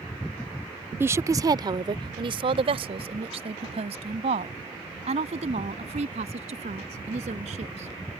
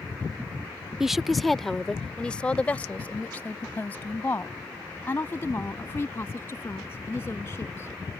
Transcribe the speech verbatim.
He shook his head, however, when he saw the vessels in which they proposed to embark, and offered them all a free passage to France in his own ships.